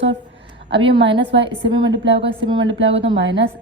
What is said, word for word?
तो अब ये माइनस वाई इससे भी मल्टीप्लाई होगा, इससे भी मल्टीप्लाई होगा तो माइनस